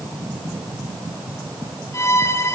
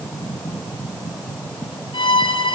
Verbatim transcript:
(no speech)